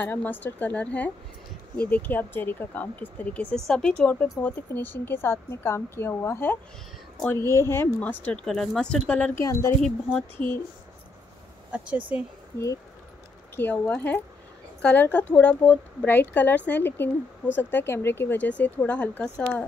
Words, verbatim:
हमारा mustard colour है। ये देखिए आप जरी का काम किस तरीके से, सभी जोड़ पे बहुत ही फिनिशिंग के साथ में काम किया हुआ है। और ये है मस्टर्ड कलर, मस्टर्ड कलर के अंदर ही बहुत ही अच्छे से ये किया हुआ है। कलर का थोड़ा बहुत ब्राइट कलर्स हैं, लेकिन हो सकता है कैमरे की वजह से थोड़ा हल्का सा